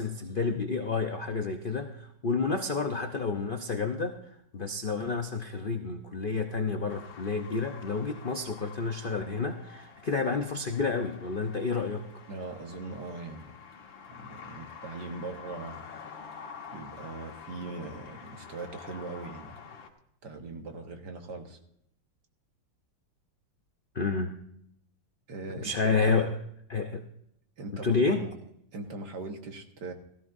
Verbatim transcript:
استبدالي بالاي اي او حاجه زي كده. والمنافسه برضو حتى لو المنافسه جامده، بس لو انا مثلا خريج من كليه تانية بره كليه كبيره، لو جيت مصر وقررت ان انا اشتغل هنا كده هيبقى عندي فرصه كبيره قوي. ولا انت ايه رايك؟ اه اظن اه يعني التعليم بره بيبقى فيه مستوياته حلوه قوي. التعليم بره غير هنا خالص. امم آه، مش انت عارف. انت بتقول ما ايه؟ انت ما حاولتش ت-